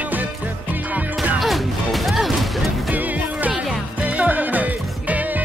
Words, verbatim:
Please hold it. Stay down.